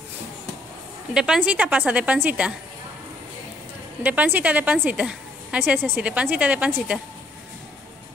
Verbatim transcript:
De pancita pasa, de pancita. De pancita, de pancita. Así, así, así, de pancita, de pancita.